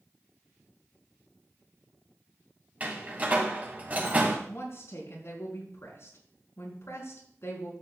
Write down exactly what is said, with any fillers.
Once taken, they will be pressed. When pressed, they will